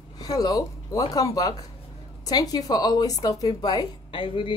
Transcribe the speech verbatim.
Hello, welcome back. Thank you for always stopping by. I really